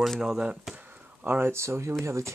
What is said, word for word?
All that. Alright, so here we have the